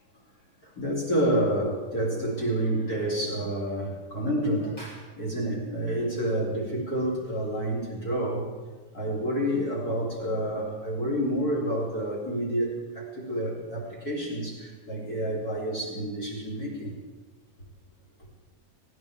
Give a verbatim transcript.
That's the that's the Turing test uh, conundrum, isn't it? Uh, It's a difficult uh, line to draw. I worry about uh, I worry more about the immediate practical applications like A I bias in decision making.